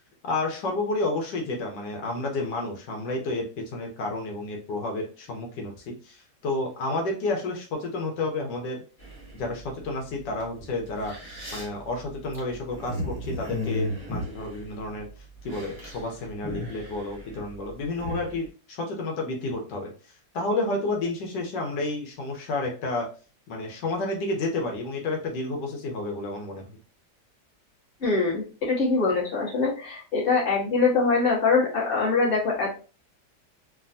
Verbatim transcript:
আর সর্বোপরি অবশ্যই যেটা মানে আমরা যে মানুষ আমরাই তো এর পেছনের কারণ এবং এর প্রভাবের সম্মুখীন হচ্ছি। তো আমাদেরকে আসলে সচেতন হতে হবে। আমাদের যারা সচেতন আছি তারা হচ্ছে যারা মানে অসচেতন ভাবে এই সকল কাজ করছি তাদেরকে মাঝে ধরো বিভিন্ন ধরনের কি বলে সভা সেমিনার লিফলেট বলো বিতরণ বলো বিভিন্ন ভাবে আর কি সচেতনতা বৃদ্ধি করতে হবে। তাহলে হয়তোবা দিন শেষে এসে আমরা এই সমস্যার একটা মানে সমাধানের দিকে যেতে পারি এবং এটার একটা দীর্ঘ প্রসেসই হবে বলে আমার মনে হয়। হুম, এটা ঠিকই বলেছো আসলে। এটা একদিনে তো হয় না, কারণ আ- আমরা দেখো